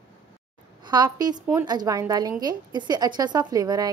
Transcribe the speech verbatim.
Half tea spoon अजवाइन डालेंगे, इससे अच्छा सा फ्लेवर आएगा।